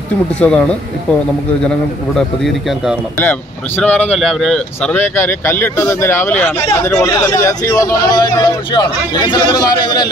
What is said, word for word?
ബുദ്ധിമുട്ടിച്ചതാണ് ഇപ്പോൾ നമുക്ക് ജനങ്ങൾ ഇവിടെ പ്രതികരിക്കാൻ കാരണം. അല്ല, പ്രശ്നം വേറൊന്നുമില്ല. അവർ സർവേക്കാർ കല്ലിട്ടത് ഇന്ന് രാവിലെയാണ്. അതിന് വളരെ തന്നെ ജാസി വന്നതായിട്ടുള്ള വിഷയമാണ്. വികസനത്തിന് ആരും എതിരല്ല.